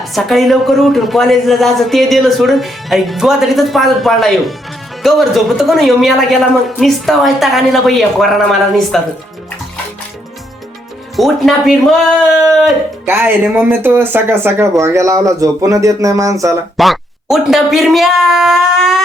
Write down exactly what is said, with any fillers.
सकाळी लवकर उठून कॉलेजला जायचं ते दिलं सोडून गोदडीतच पाल पाडला येऊ कवर झोपत कोण येऊ मी याला गेला मग निसता व्हायता गाणीला बाई या पोराना मला निसतात उठ ना फिर मग काय रे मम्मी तो सकाळ सकाळ भोंग्या लावला झोपून देत नाही माणसाला उठ ना फिर म्या